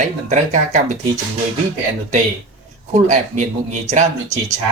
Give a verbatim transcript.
đấy mìnhត្រូវការកម្មវិធីជំនួយ วี พี เอ็น នោះទេ Cool App មានមុខងារច្រើនដូចជា